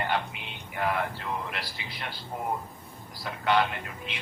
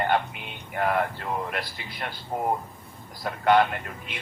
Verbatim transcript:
अपनी जो रेस्ट्रिक्शंस को सरकार ने जो ढील